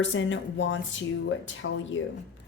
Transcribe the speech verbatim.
person wants to tell you.